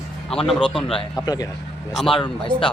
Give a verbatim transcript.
আমার নাম রতন রায়। আপনাকে আমার ভাইস্তা